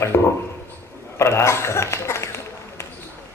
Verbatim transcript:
પણ પ્રદાન કરે છે.